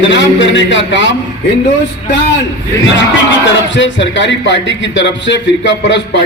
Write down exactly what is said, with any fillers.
बदनाम करने का काम हिंदुस्तान की तरफ से, सरकारी पार्टी की तरफ से, फिरका परस्त पार्टी